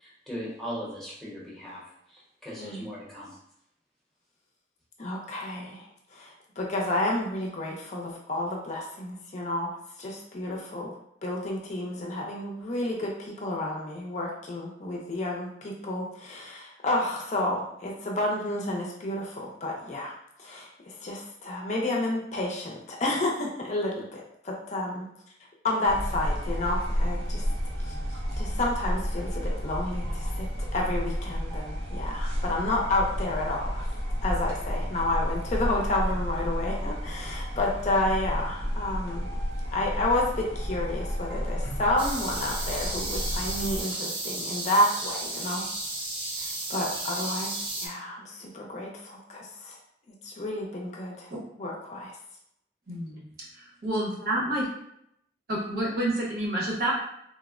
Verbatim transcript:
doing all of this for your behalf, because there's more to come. Okay. Because I am really grateful of all the blessings, you know, it's just beautiful building teams and having really good people around me, working with young people. Oh, so it's abundant and it's beautiful, but yeah, it's just, uh, maybe I'm impatient a little bit, but um, on that side, you know, I just, just sometimes feels a bit lonely to sit every weekend and yeah, but I'm not out there at all. As I say, now I went to the hotel room right away. But uh, yeah, um, I, I was a bit curious whether there's someone out there who would find me interesting in that way, you know. But otherwise, yeah, I'm super grateful because it's really been good work-wise. Mm. Well, that might, oh, wait, one second, Ima, should that